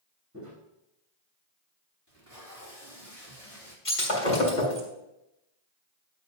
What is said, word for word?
(no speech)